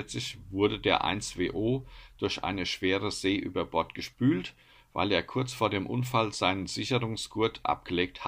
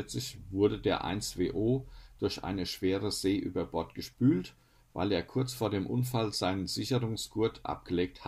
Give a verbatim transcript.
neunzehnhundertvierundvierzig wurde der eins W O durch eine schwere See über Bord gespült, weil er kurz vor dem Unfall seinen Sicherungsgurt abgelegt